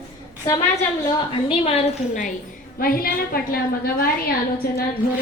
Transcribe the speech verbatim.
సమాజంలో అన్నీ మారుతున్నాయి. మహిళల పట్ల మగవారి ఆలోచన ధోరణి